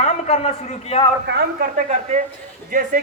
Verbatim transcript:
काम करना शुरू किया और काम करते करते जैसे